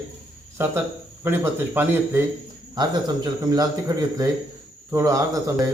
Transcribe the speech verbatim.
सात आठ कढीपत्त्याचे पाणी घेतले, अर्धा चमचा कमी लाल तिखट घेतले, थोडं अर्धा चमचा